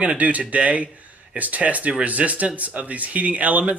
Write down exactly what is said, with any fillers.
What we're going to do today is test the resistance of these heating elements